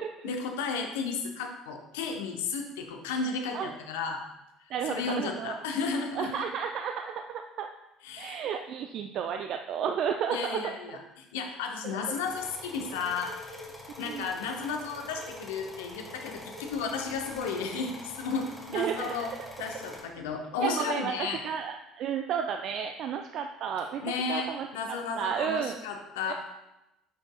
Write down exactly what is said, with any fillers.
で、答え、テニス、かっこ、テニスってこう漢字で書いてあったから、なるほど、それ読んじゃった。いいヒントをありがとう。いやいやいや。いや、私、なぞなぞ好きでさ、なんか、なぞなぞを出してくるって言ったけど、結局私がすごい質問、なぞなぞ出しちゃったけど、面白いね。うん、そうだね。楽しかった。めちゃくちゃ楽しかった。ね、なぞなぞ楽しかった。うん